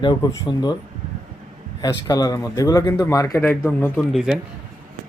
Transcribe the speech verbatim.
এটাও খুব সুন্দর অ্যাশ কালারের মধ্যে। এগুলো কিন্তু মার্কেটে একদম নতুন ডিজাইন,